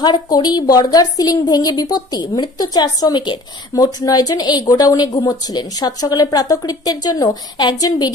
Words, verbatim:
করি বর্গার সিলিং ভেঙে বিপত্তি, মৃত্যু চার শ্রমিকের। মোট নয় জন এই গোডাউনে ঘুমোচ্ছিলেন। সাত সকালে প্রাতকৃত্যের জন্য একজন